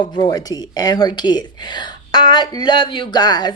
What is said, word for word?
of royalty and her kids. I love you guys.